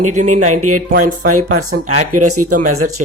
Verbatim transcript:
అన్నిటిని ninety eight point five percent యాక్యురసీతో measure